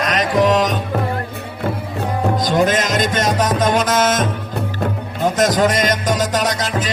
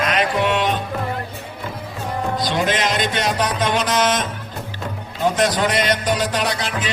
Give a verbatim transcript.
Sore hari piatan tahunan, nanti sore yang terletak